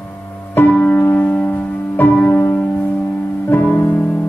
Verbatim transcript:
(no speech)